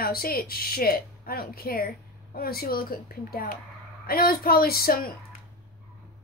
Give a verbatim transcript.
Now say it's shit. I don't care. I want to see what it looks like pimped out. I know it's probably some